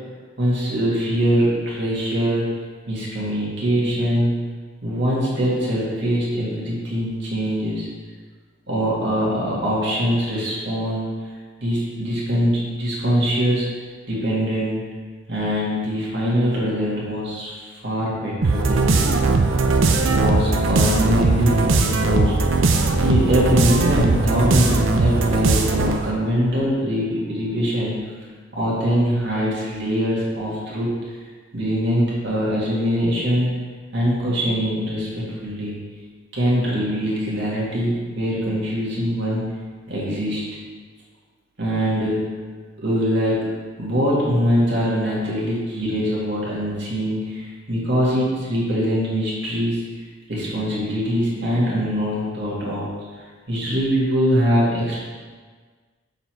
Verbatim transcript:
once uh, fear, pressure, miscommunication, once that surfaced, everything changes. Or uh, uh, options respond, this discon- disconscious, dependent, and the final result was far better than was originally proposed. See, that moment I thought that while uh, mental re- revision often hides layers of truth, brilliant uh, assimilation and questioning respectfully can reveal clarity where confusing one exists. And uh, like both movements are naturally curious about unseen because it represents mysteries, responsibilities, and unknown thought of history. People have